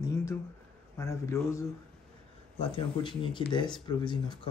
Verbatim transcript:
Lindo, maravilhoso. Lá tem uma cortininha que desce para o vizinho não ficar